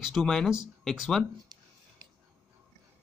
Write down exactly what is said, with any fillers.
x two minus x one